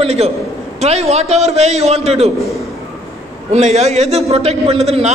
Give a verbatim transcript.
பண்ணிக்கோ. Try what ever way you want to two. உன்னை எது ப்ரொடெக்ட் பண்ணுதுன்னு